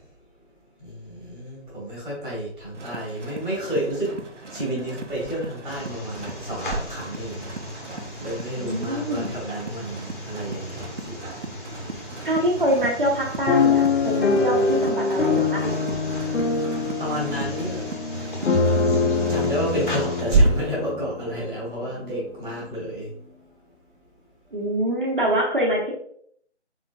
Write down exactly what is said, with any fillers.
ผมไม่ค่อยไปทางใต้ไม่ไม่เคยรู้สึกชีวิตนี้ไปเที่ยวทางใต้ประมาณสองสามครั้งอยู่เลยไม่รู้มากว่าแถวนั้นมันอะไรอย่างเงี้ยถ้าที่เคยมาเที่ยวภาคใต้เนี่ยเคยมาเที่ยวที่จังหวัดอะไรบ้างตอนนั้นจำได้ว่าเป็นเกาะแต่จำไม่ได้ว่าเกาะอะไรแล้วเพราะว่าเด็กมากเลยอืมแต่ว่าเคยมาที่